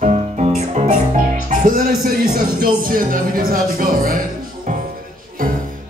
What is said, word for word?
But then I said you're such a dope shit that we just had to go, right?